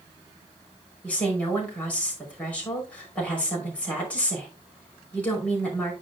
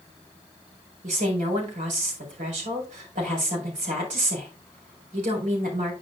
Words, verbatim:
You say no one crosses the threshold but has something sad to say. You don't mean that Mark